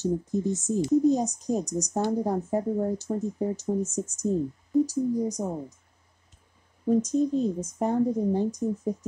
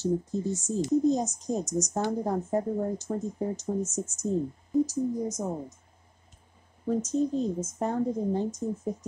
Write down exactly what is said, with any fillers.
of P B C. P B S Kids was founded on February twenty-third, twenty sixteen, twenty-two years old. When T V was founded in nineteen fifty,